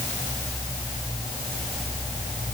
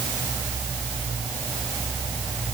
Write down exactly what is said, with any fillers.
(no speech)